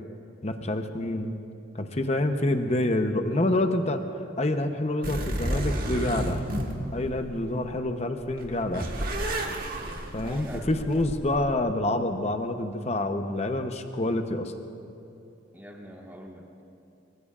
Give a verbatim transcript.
لا مش عارف مين. كان في فاهم فين الدنيا دلوقتي. انما دلوقتي انت اي لعيب حلو يظهر في الزمالك قاعدة، اي لعيب يظهر حلو مش عارف فين قاعدة، فاهم؟ وفي فلوس بقى بالعبط بقى عمالة تدفع واللعيبة مش كواليتي اصلا. يا ابني انا هقول لك